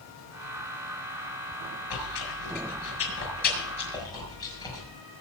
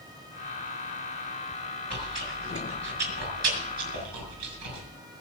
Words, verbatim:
(no speech)